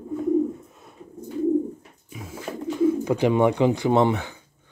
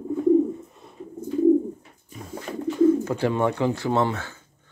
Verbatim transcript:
Potem na końcu mam